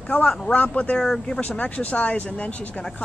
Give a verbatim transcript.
Go out and romp with her, give her some exercise, and then she's going to come.